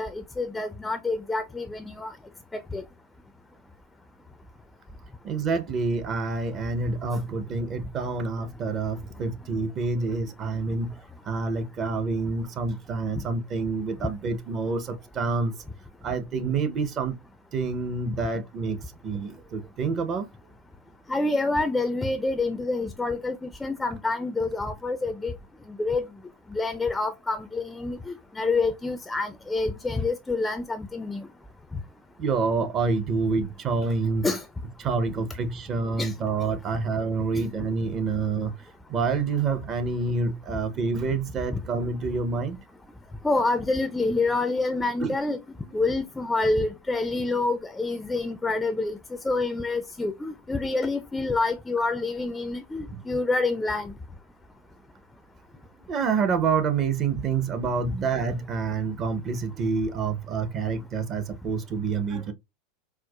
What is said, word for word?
It's uh, does not exactly when you are expected. Exactly, I ended up putting it down after uh, fifty pages. I mean, uh, like having sometime, something with a bit more substance. I think maybe something that makes me to think about. Have you ever delved into the historical fiction? Sometimes those offers a great, great blended of compelling narratives and uh, changes to learn something new. Yeah, I do with join historical fiction, but I haven't read any in a while. Do you have any uh, favorites that come into your mind? Oh, absolutely. Herolial Mantle, Wolf Hall, Trellilogue is incredible. It's so immersive. You really feel like you are living in Tudor England. Yeah, I heard about amazing things about that and complicity of uh, characters are supposed to be a major.